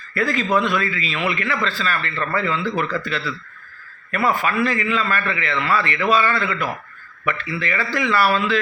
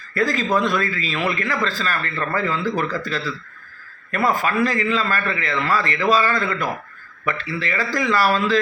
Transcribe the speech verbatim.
எதுக்கு இப்போ வந்து சொல்லிட்டு இருக்கீங்க, உங்களுக்கு என்ன பிரச்சனை அப்படின்ற மாதிரி வந்து ஒரு கற்று கற்றுது. ஏமா ஃபன்னு இன்னும் மேட்ரு கிடையாதும்மா, அது எதுவாரான இருக்கட்டும். பட் இந்த இடத்தில் நான் வந்து